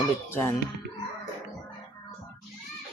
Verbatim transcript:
ulit dyan.